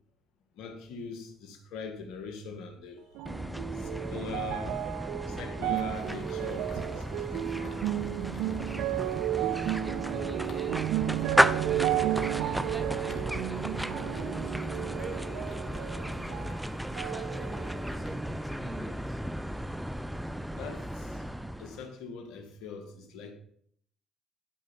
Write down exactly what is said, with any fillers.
Marcuse described generation and the secular secular nature of things. Exactly. And sometimes I feel like life can be very predictable, certain and also transparent. That's exactly what I felt. It's like